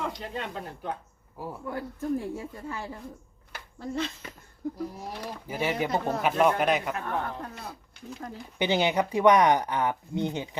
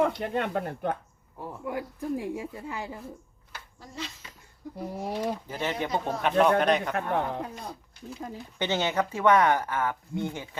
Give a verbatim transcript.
เสียงานปานนั้นตัวโอ้บ่ซุ่มนี่จะเสียทายแล้วมันละโอ้เดี๋ยวเดี๋ยวพวกผมคัดลอกก็ได้ครับคัดลอกคัดลอกนี่เท่านี้เป็นยังไงครับที่ว่าอ่ามีเหตุการณ์